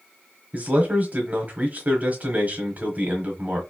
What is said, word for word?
His letters did not reach their destination till the end of March.